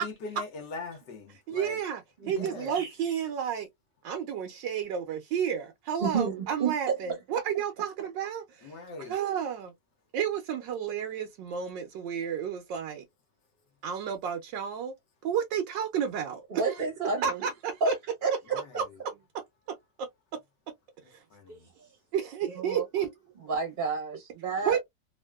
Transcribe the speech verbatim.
keeping it and laughing. Yeah, like, he just low key like, I'm doing shade over here. Hello, I'm laughing. What are y'all talking about? Right. Oh, it was some hilarious moments where it was like, I don't know about y'all, but what they talking about? What they talking about? Oh my gosh, that